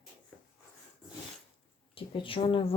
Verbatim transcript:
Кипяченой